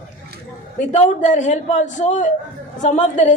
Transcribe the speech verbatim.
Without their help also, some of the